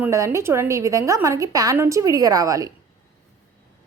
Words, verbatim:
ఉండదండి. చూడండి ఈ విధంగా మనకి ప్యాన్ నుంచి విడిగా రావాలి.